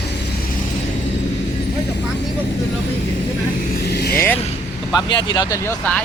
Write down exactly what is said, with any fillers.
ไม่แต่ปั๊มนี้เมื่อคืนเราไม่เห็นใช่ไหมเห็นปั๊มเนี้ยที่เราจะเลี้ยวซ้าย